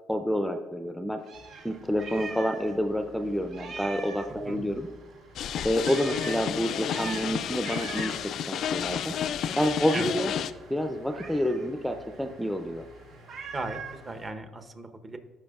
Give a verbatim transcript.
hobi olarak görüyorum. Ben şimdi telefonumu falan evde bırakabiliyorum yani gayet odaklanabiliyorum. Eee, o da mesela bu yaşamlarımın içinde bana iyi hissettiren şeylerden. Yani hobilere biraz vakit ayırabilmek gerçekten iyi oluyor. Gayet güzel. Yani aslında hobileri